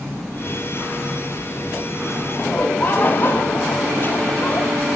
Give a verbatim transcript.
(no speech)